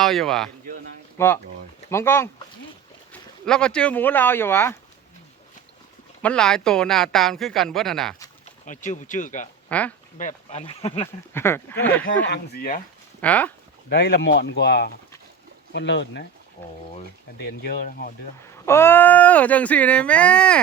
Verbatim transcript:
เอาอยู่วะบอกมังกรแล้วก็จื้อหมูลาวอยู่วะมันหลายโตหน้าตาคือกันเบิดน่ะจื้อบุจื้อกะฮะแบบอันก็เลยแค่อังเสียฮะได้ละหมอนกว่ามันเลิศนะโอ้ยเด่นเยอะแล้วหอเดือเออจังสี่นี่แม่